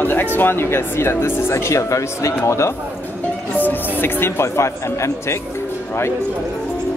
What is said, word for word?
On the X one, you can see that this is actually a very sleek model. It's sixteen point five millimeter thick, right?